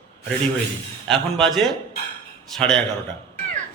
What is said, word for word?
Ready হয়ে নিই। এখন বাজে সাড়ে এগারোটা।